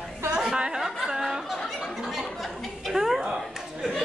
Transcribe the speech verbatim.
I hope so.